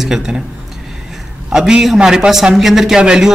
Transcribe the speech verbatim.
करते हैं। अभी हमारे पास सम के अंदर क्या वैल्यू